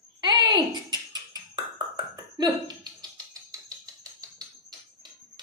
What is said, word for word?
Hey! Look.